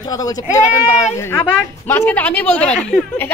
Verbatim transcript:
কথা বলছে আবার মাঝখানে আমি বলতে পারি।